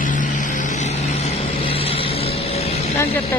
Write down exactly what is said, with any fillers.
น่าจะเป็น